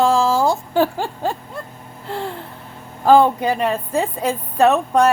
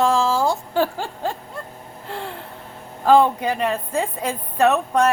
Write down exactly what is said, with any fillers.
Oh goodness, this is so fun.